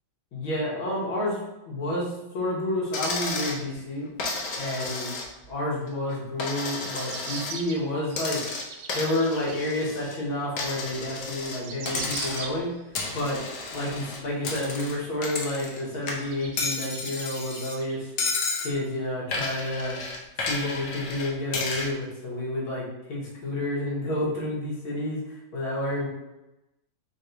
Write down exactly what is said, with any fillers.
Yeah, um, ours was sort of brutal. So I'm in the D C, and ours was brutal. But D C, it was like there were like areas sectioned off where they definitely like didn't get people going. But like you, like you said, we were sort of like the seventeen, eighteen, nineteen year old rebellious kids, you know, trying to see what we could do and get away with. So we would like take scooters and go through these cities without wearing